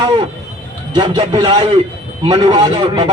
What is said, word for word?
जब जब बिलाई मनुवाद और